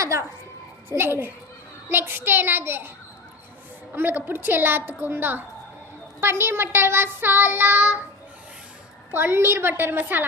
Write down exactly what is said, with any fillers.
அதான் நெக்ஸ்ட் என்னது நம்மளுக்கு பிடிச்ச எல்லாத்துக்கும் தான் பன்னீர் மட்டர் மசாலா பன்னீர் பட்டர் மசாலா